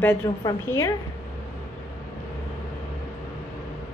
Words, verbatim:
bedroom from here.